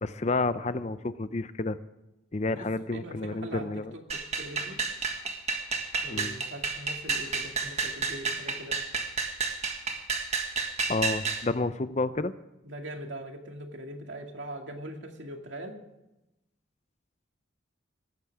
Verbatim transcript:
بس بقى محل موثوق نضيف كده يبيع الحاجات بص، دي، في ممكن في نبقى محل ننزل على تيك نجرب. توك كلمته. مم. مش عارف الناس اللي الناس اللي حاجة كده. اه ده موثوق بقى وكده. ده جامد، انا جبت منه الكريديت بتاعي بصراحة، جابه لي في نفس اليوم، تخيل.